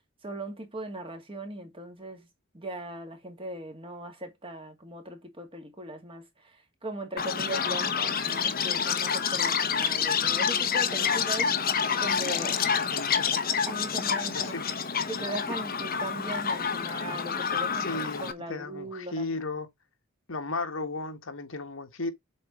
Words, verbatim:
solo un tipo de narración y entonces ya la gente no acepta como otro tipo de películas más como entre comillas blancas, ¿no? Que son más experimentales, o ese tipo de películas donde a mí se me hacen que te dejan que cambian al final, o que te dejan Sí, con la te dan un duda. giro. Los Marrow también tiene un buen hit.